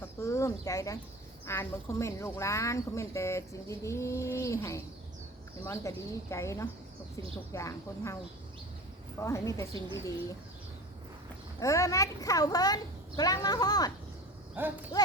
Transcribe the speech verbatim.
ก็ปลื้มใจได้อ่านบนคอมเมนต์ลูกหลานคอมเมนต์แต่สิ่งดีๆให้มันก็ดีใจเนาะทุกสิ่งทุกอย่างคนเฮาก็ให้มีแต่สิ่งดีๆเออแม่ข่าวเพิ่นกำลังมาฮอด